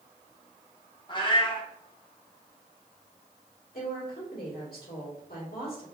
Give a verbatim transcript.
They were accompanied, I was told, by lost